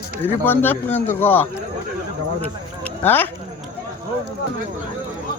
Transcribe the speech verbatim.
রিপন দেব কিন্তু ক হ্যাঁ